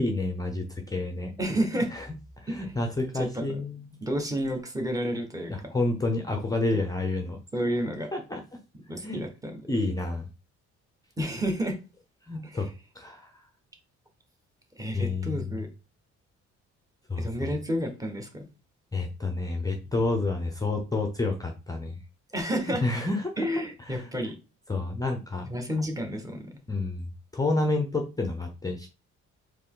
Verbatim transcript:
いいね、魔術系ね。懐かしい。童心をくすぐられるというか。本当に憧れるよね、ああいうの。そういうのが好きだったんで。いいな。そっか。えー、ベッドウォーズ、そうそう、どんぐらい強かったんですか？えっとね、ベッドウォーズはね、相当強かったね。やっぱり。そう、なんか。螺旋時間ですもんね。うん。トーナメントってのがあって、